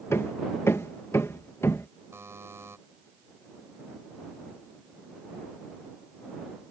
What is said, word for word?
(no speech)